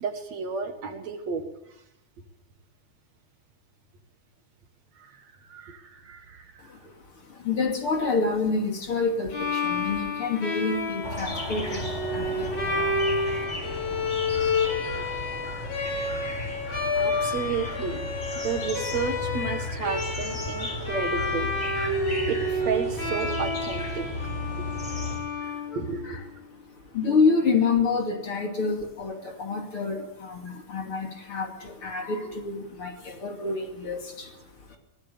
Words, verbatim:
the fear, and the hope. That's what I love in the historical fiction, when you can really feel transported to another era. Absolutely. The research must have been incredible. It felt so authentic. Do you remember the title or the author? Um, I might have to add it to my ever growing list.